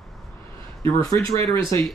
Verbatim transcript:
Your refrigerator is a